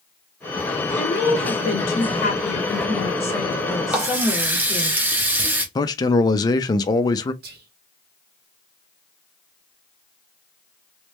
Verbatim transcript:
Somewhere in such generalizations always repeat.